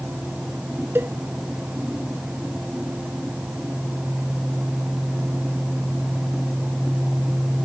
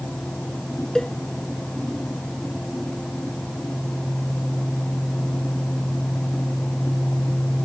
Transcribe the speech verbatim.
(no speech)